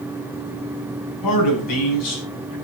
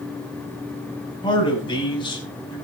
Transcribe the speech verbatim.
Part of these